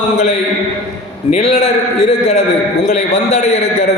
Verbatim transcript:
உங்களை நிழல் இருக்கிறது, உங்களை வந்தடைய இருக்கிறது.